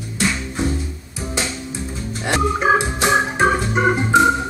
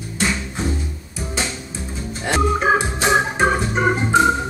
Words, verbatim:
(no speech)